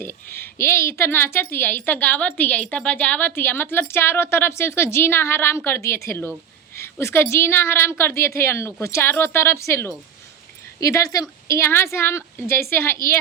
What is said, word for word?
से। ये इतना नाचत या इतना गावत या इतना बजावत या, मतलब चारों तरफ से उसको जीना हराम कर दिए थे लोग, उसका जीना हराम कर दिए थे अन्नू को चारों तरफ से लोग। इधर से यहाँ से हम जैसे ये